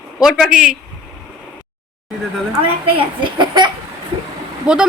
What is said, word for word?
ওর পাখি আমার একটাই আছে প্রথম